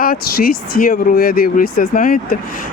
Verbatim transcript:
шість євро, я дивлюся, знаєте.